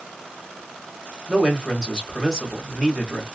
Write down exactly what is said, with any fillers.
No inference is permissible in these adrift.